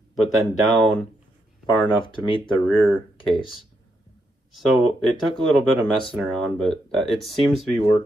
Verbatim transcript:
but then down far enough to meet the rear case. So it took a little bit of messing around, but it seems to be working.